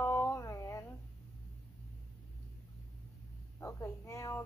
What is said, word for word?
Oh man. Okay, now